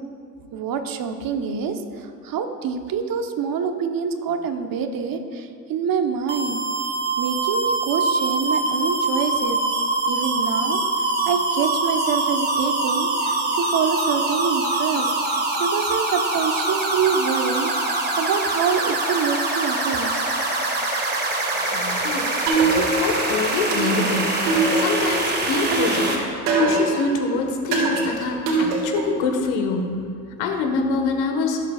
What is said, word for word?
What's shocking is how deeply those small opinions got embedded in my mind, making me question my own choices. Even now, I catch myself hesitating to follow certain interests because I'm subconsciously worried about how it will look to others. Sometimes being pushes you towards things that are actually good for you. I remember when I was